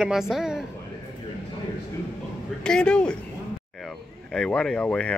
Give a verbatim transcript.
my side. Can't do it. Hey, why they always have